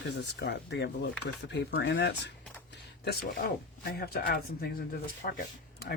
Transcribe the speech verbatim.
because it's got the envelope with the paper in it. This one, oh, I have to add some things into this pocket. I